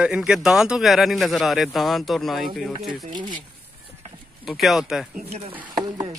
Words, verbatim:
इनके दांत वगैरह नहीं नजर आ रहे, दांत और ना ही कोई और चीज। वो क्या होता है?